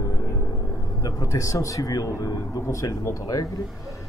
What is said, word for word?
da Proteção Civil do Concelho de Monte Alegre,